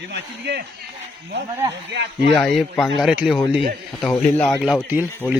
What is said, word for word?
ही आहे पांगाऱ्यातली होली. आता होलीला आग लावतील. होली